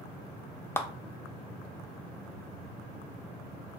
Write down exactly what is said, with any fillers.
(no speech)